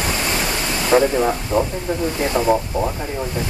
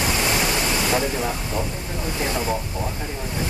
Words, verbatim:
それでは当選の風景ともお別れをいたします。